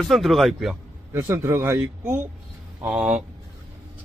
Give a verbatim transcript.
열선 들어가 있고요. 열선 들어가 있고 어